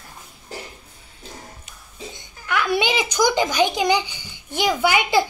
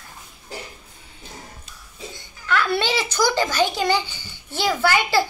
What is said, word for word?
आ, मेरे छोटे भाई के मैं ये वाइट